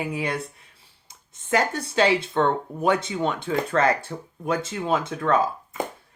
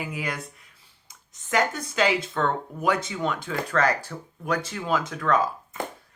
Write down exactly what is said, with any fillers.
is set the stage for what you want to attract, what you want to draw.